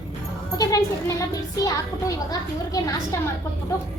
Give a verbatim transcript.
okay friends, ಇದನ್ನೆಲ್ಲ ಬಿಡಿಸಿ ಹಾಕ್ಬಿಟ್ಟು ಇವಾಗ ಇವ್ರಿಗೆ ನಾಷ್ಟ ಮಾಡಿಕೊಟ್ಬಿಟ್ಟು